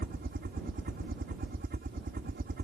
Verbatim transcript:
(no speech)